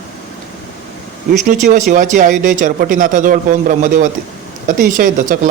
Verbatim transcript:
विष्णूची व शिवाची आयुधे चरपटीनाथाजवळ पाहून ब्रह्मदेव अतिशय दचकला.